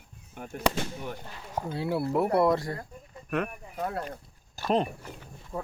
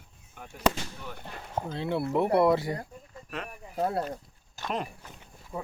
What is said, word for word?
એનો બહુ પાવર છે. હા ચાલે હું